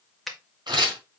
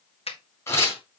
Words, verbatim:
(no speech)